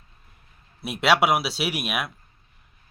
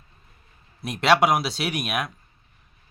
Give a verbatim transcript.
இன்றைக்கி பேப்பரில் வந்த செய்திங்க,